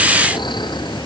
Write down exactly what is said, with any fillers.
(no speech)